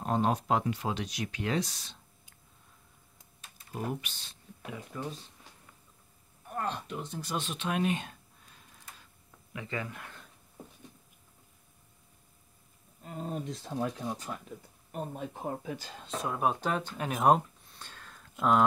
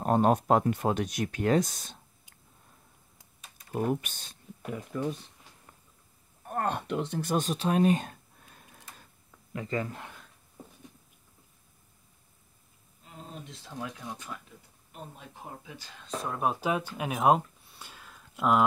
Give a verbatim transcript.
on off button for the G P S. Oops, there it goes. Oh, those things are so tiny. Again. Oh, this time I cannot find it on my carpet. Sorry about that. Anyhow. Uh,